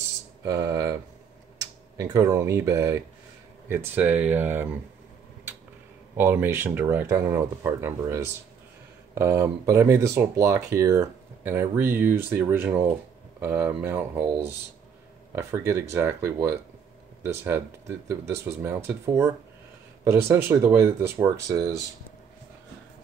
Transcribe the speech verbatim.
uh, encoder on eBay. It's a um, Automation Direct. I don't know what the part number is. Um, but I made this little block here, and I reused the original uh, mount holes. I forget exactly what this had. Th th this was mounted for, but essentially the way that this works is